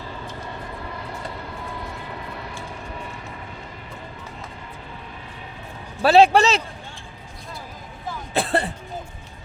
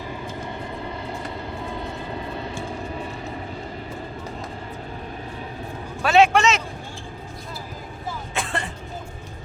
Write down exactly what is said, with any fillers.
Balik, balik!